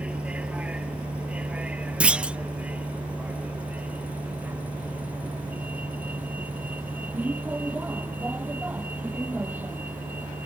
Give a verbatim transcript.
Please hold on while the bus is in motion.